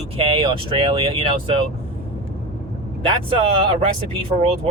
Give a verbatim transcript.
U K, Australia, you know, so that's a, a recipe for World War